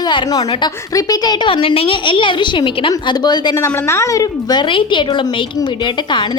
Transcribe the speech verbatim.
കാരണമാണ് കേട്ടോ. റിപ്പീറ്റ് ആയിട്ട് വന്നിട്ടുണ്ടെങ്കിൽ എല്ലാവരും ക്ഷമിക്കണം. അതുപോലെ തന്നെ നമ്മൾ നാളെ ഒരു വെറൈറ്റി ആയിട്ടുള്ള മേക്കിംഗ് വീഡിയോ ആയിട്ട് കാണുന്നത്